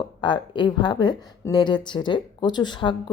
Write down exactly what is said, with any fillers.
আর এইভাবে নেড়ে ছেড়ে কচু শাক